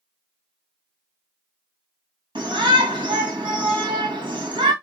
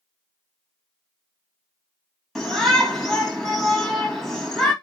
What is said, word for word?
(no speech)